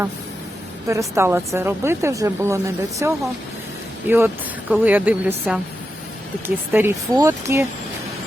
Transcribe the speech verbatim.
перестала це робити, вже було не до цього. І от коли я дивлюся такі старі фотки,